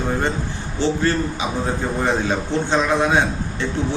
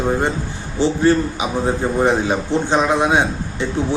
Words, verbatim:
অগ্রিম আপনাদেরকে বলে দিলাম কোন খেলাটা জানেন একটু